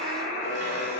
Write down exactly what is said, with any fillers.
(no speech)